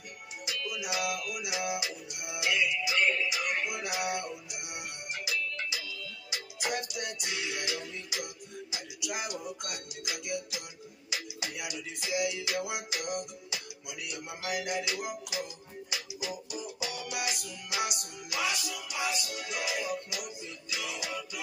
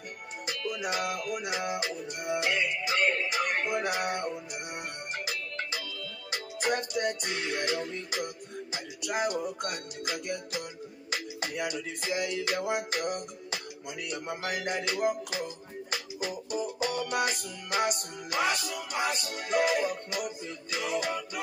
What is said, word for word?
Una, una, una. Una, una. twelve thirty, I don't wake up. I dey try work and make I get done. Me, I know the fear if they want talk. Money on my mind, I dey walk up. Oh, oh, oh, masun, masun, masun, masun. No work, no pay day.